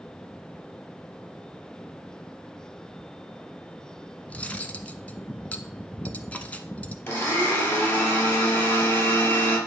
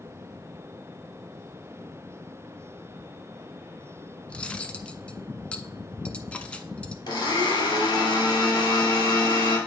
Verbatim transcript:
(no speech)